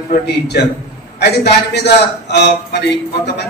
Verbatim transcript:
ఇచ్చారు. అయితే దాని మీద మరి కొంతమంది